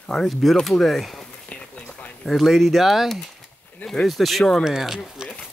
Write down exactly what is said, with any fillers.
On this beautiful day. There's Lady Di. There's the shoreman.